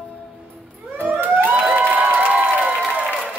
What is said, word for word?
(no speech)